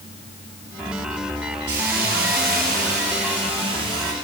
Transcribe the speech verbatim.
(no speech)